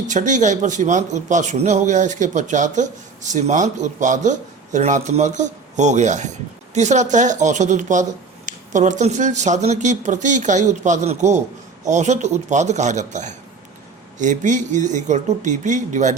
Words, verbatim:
छठी इकाई पर सीमांत उत्पाद शून्य हो गया है, इसके पश्चात सीमांत उत्पाद ऋणात्मक हो गया है। तीसरा आता है औसत उत्पाद। परिवर्तनशील साधन की प्रति इकाई उत्पादन को औसत उत्पाद कहा जाता है। A P is equal to T P divided